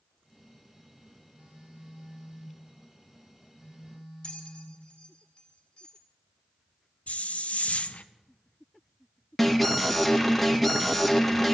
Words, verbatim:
(no speech)